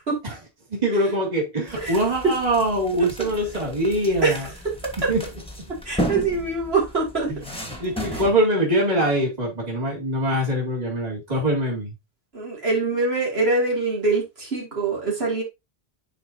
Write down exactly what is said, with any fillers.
Y uno como que, wow, eso no lo sabía. Así mismo. ¿Cuál fue el meme? Yo ya me la di, pues, para que no me, no me vas a hacer el que ya me la di. ¿Cuál fue el meme? El meme era del, del chico, salía